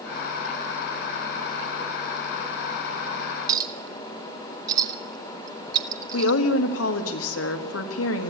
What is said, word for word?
We owe you an apology, sir, for appearing